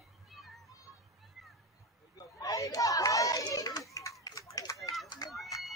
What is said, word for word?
There you go.